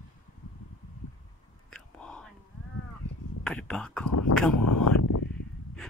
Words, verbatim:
Come on. Put it back on. Come on.